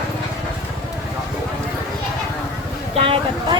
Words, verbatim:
Trai cà phê